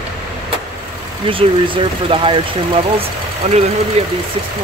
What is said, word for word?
usually reserved for the higher trim levels. Under the hood we have the six